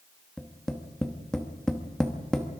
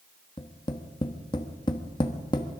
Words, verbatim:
(no speech)